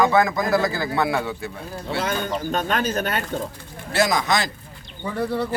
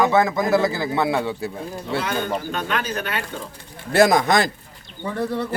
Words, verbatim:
આપણે પંદર લખીને માન ના જોતે ભાઈ ના ની જને હાઈટ કરો બે ના હાઈટ